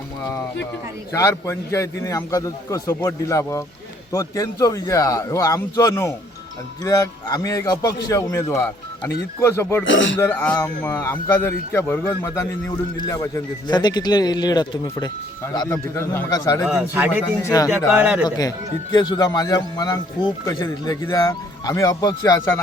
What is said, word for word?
चार पंचायतींनी आमकां जो इतको सपोर्ट दिला पळय तो तेंचो विजय आहा, ह्यो आमचो न्हू. कित्याक आमी एक अपक्ष उमेदवार आणि इतको सपोर्ट करून जर आमकां जर इतक्या भरघोस मतांनी निवडून दिल्ल्या भशेन दिसले. सध्या कितले लीड आहात तुम्ही पुढे? आता भितर म्हाका साडे तीनशे इतके सुद्धा माझ्या मनाक खूप कशें दिसले, कित्याक आमी अपक्ष आसा